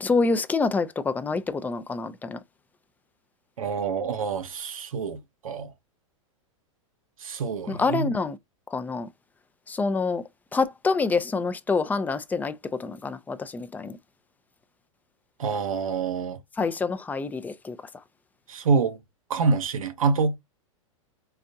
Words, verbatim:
そういう好きなタイプとかがないってことなんかなみたいな。ああ、ああ、そうか。そううんあれなんなんかな。その、パッと見でその人を判断してないってことなんかな、私みたいに。ああ、最初の入りでっていうかさ。そうかもしれん。あと、